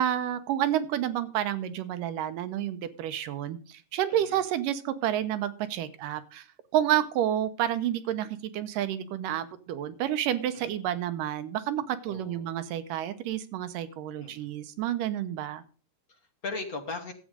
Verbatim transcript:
Ah, kung alam ko namang parang medyo malala na 'no, yung depresyon, siyempre isa-suggest ko pa rin na magpa-check-up. Kung ako, parang hindi ko nakikita yung sarili ko naabot doon, pero siyempre sa iba naman baka makatulong yung Oo, mga psychiatrist, mga mm. psychologist, mga gano'n ba. Pero ikaw bakit